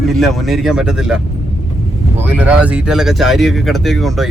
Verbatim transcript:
ഇല്ല, മുന്നേ ഇരിക്കാൻ പറ്റത്തില്ല. പുറകിൽ ഒരാളെ സീറ്റിലൊക്കെ ചാരിയൊക്കെ കിടത്തിയൊക്കെ കൊണ്ടുപോയി.